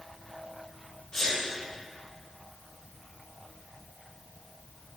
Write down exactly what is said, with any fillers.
(no speech)